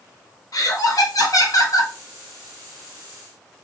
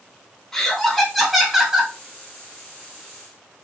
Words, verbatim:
(no speech)